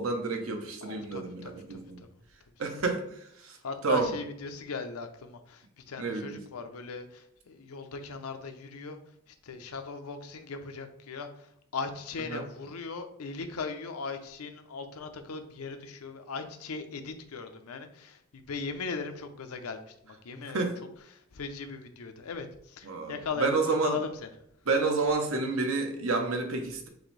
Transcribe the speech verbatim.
Oradan direkt yapıştırayım dedim. Tabii tabii tabii. Hatta tamam. Şey videosu geldi aklıma. Bir tane evet. Çocuk var böyle yolda kenarda yürüyor. İşte shadow boxing yapacak ya. Ayçiçeğine vuruyor, eli kayıyor, ayçiçeğinin altına takılıp yere düşüyor ve ayçiçeği edit gördüm yani. Ve yemin ederim çok gaza gelmiştim. Bak yemin ederim çok feci bir videoydu. Evet. Yakaladım. Ben o zaman seni. Ben o zaman senin beni yenmeni pek istem